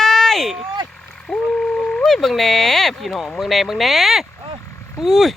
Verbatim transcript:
อุ้ยเบิ่งแน่พี่น้องเบิ่งแน่เบิ่งแน่อุ้ย